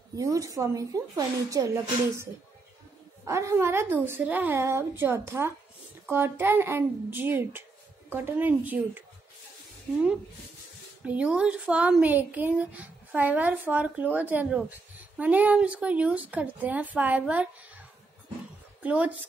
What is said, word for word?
Use for making furniture, लकड़ी से। और हमारा दूसरा है अब चौथा cotton and jute, cotton and jute use for making fibre for clothes and ropes. माने हम इसको यूज करते हैं फाइबर क्लोथ्स